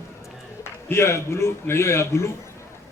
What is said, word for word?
Hiyo ya blue na hiyo ya blue